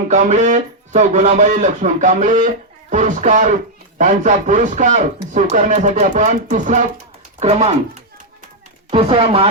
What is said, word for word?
कांबळे, सौ गुणाबाई लक्ष्मण कांबळे पुरस्कार, त्यांचा पुरस्कार स्वीकारण्यासाठी आपण तिसरा क्रमांक तिसरा